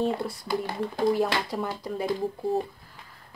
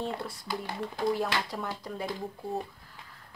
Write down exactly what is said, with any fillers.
terus beli buku yang macam-macam dari buku